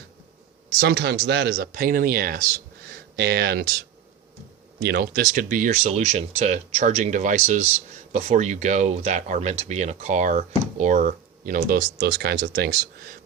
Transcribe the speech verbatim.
sometimes that is a pain in the ass. And, you know, this could be your solution to charging devices before you go that are meant to be in a car, or, you know, those those kinds of things.